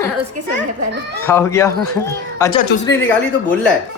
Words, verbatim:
उसके सामने पहले खाओ क्या? अच्छा चुसनी निकाली तो बोल रहा है